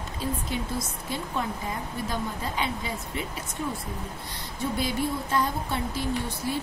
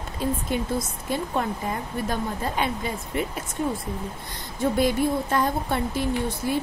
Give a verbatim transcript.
in skin to skin contact with the mother and breastfeed exclusively. जो baby होता है वो कंटिन्यूसली